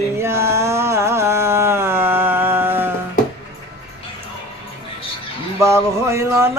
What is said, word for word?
বাপ হইল না